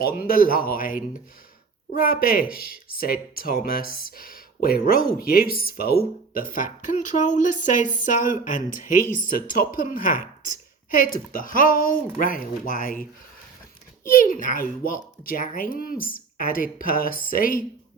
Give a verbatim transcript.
on the line." "Rubbish," said Thomas. "We're all useful. The Fat Controller says so, and he's Sir Topham Hatt, head of the whole railway." "You know what, James," added Percy,